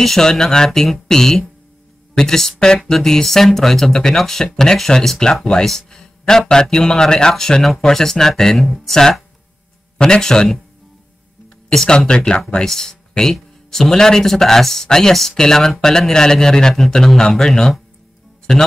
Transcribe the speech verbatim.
ng ating P with respect to the centroids of the connection is clockwise, dapat yung mga reaction ng forces natin sa connection is counterclockwise. Okay? So, mula rito sa taas, ah yes, kailangan pala nilalagyan rin natin ito ng number, no?